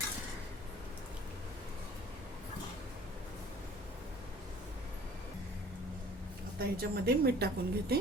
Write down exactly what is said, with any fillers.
आता ह्याच्यामध्ये मीठ टाकून घेते.